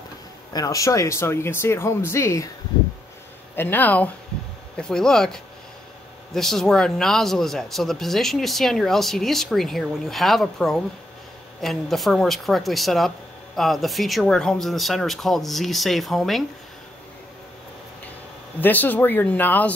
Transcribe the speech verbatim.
And I'll show you. So you can see at Home Z, and now, if we look, this is where our nozzle is at. So the position you see on your L C D screen here, when you have a probe, and the firmware is correctly set up, uh, the feature where it homes in the center is called Z-Safe Homing. This is where your nozzle